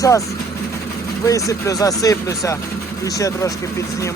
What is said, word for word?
Зараз висиплю, засиплюся і ще трошки підзніму.